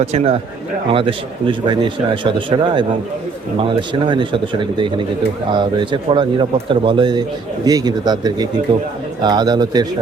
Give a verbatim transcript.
পাচ্ছেন বাংলাদেশ পুলিশ বাহিনীর সদস্যরা এবং বাংলাদেশ সেনাবাহিনীর সদস্যরা কিন্তু এখানে কিন্তু রয়েছে। কড়া নিরাপত্তার বলয় দিয়েই কিন্তু তাদেরকে কিন্তু আদালতের